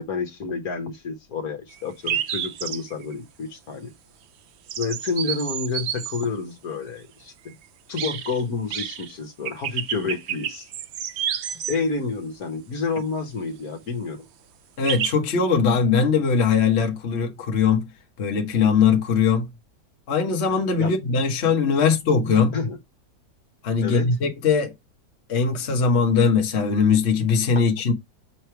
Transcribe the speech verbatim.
Ben eşimle gelmişiz oraya işte atıyorum çocuklarımız var böyle iki üç tane. Böyle tıngır mıngır takılıyoruz böyle işte. Tuborg Gold'umuzu içmişiz böyle hafif göbekliyiz. Eğleniyoruz hani. Güzel olmaz mıydı ya bilmiyorum. Evet çok iyi olurdu abi. Ben de böyle hayaller kur- kuruyorum. Böyle planlar kuruyorum. Aynı zamanda Ya biliyorum ben şu an üniversite okuyorum. Hani evet. gelecekte en kısa zamanda mesela önümüzdeki bir sene için